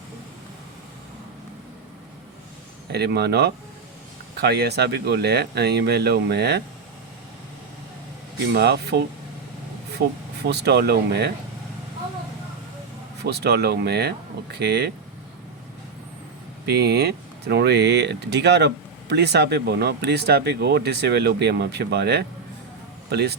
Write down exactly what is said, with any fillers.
အဲ့ဒီမှာနော်ခါရဲ service ကိုလည်းအရင်ပဲလုပ်မယ်ပြီးမှ full full full store လုပ်မယ် full store လုပ်မယ် okay ပြီးရင်ကျွန်တော်တို့အဓိကတော့ please service ပေါ့နော် please service ကို disable လုပ်ပေးရမှာဖြစ်ပါတယ် please